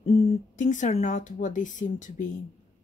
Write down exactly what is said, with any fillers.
things are not what they seem to be.